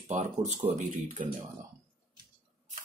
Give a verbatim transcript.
Barcodes को अभी read करने वाला हूं।